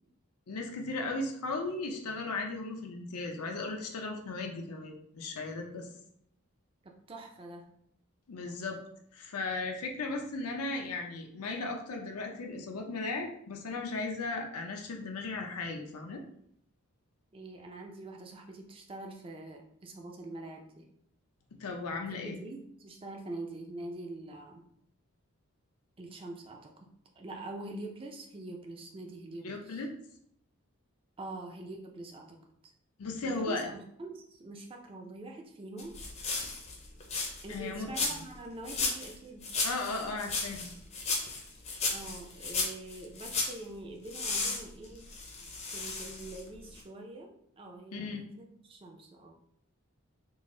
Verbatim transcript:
ناس كتيرة قوي صحابي يشتغلوا عادي هم في الامتياز، وعايزة اقول لك اشتغلوا في نوادي كمان مش عيادات بس. طب تحفة ده. بالظبط. فالفكرة بس ان انا يعني مايلة اكتر دلوقتي لاصابات ملاعب، بس انا مش عايزة انشف دماغي على حاجة، فاهمة؟ إيه، انا عندي واحدة صاحبتي بتشتغل في اصابات الملاعب دي. طب وعاملة ايه؟ نادي، بتشتغل في نادي نادي ال- الشمس اعتقد. لا، او هليوبلس هليوبلس نادي هليوبلس. ليوبلتس. اه، هليوبلس اعتقد. بصي هو هليوبلس او الشمس، مش فاكرة والله، واحد فيهم. انتي هي م... بتسمعي عن النوادي دي اكيد. اه اه اه عارفاها. اه، إيه، بس يعني الدنيا عندهم ايه، في في اللذيذ شوية. اه، هي امم. هي في نادي الشمس. اه.